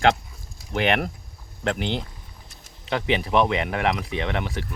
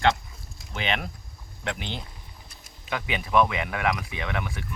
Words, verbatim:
กับแหวนแบบนี้ก็เปลี่ยนเฉพาะแหวนเวลามันเสียเวลามันสึก